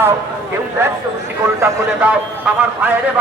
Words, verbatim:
কেউ দেখো শিকলটা খুলে দাও আমার ভাইয়ের